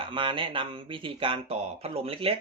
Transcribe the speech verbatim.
มาแนะนำวิธีการต่อพัดลมเล็ก